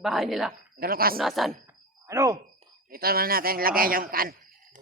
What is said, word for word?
bahay nila. Lucas. Unasan. Ano? Ito na natin lagay yung kan.